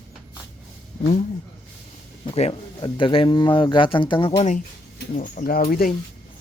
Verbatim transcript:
Hmm. Okay, adda kay magatang tanga ko na eh. Aga-awi din.